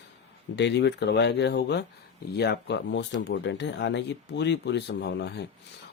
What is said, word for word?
Derivative करवाया गया होगा, ये आपका मोस्ट इम्पोर्टेंट है, आने की पूरी पूरी संभावना है।